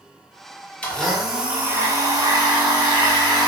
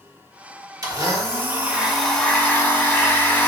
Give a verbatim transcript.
(no speech)